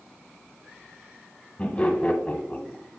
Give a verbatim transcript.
(no speech)